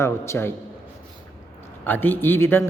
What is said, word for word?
వచ్చాయి. అది ఈ విధంగా